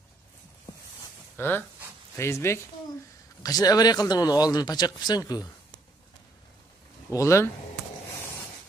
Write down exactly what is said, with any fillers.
Ha? Feyzbek? Qachon avariya qilding uni? Oldin pachaq qilsan-ku. O'g'lim?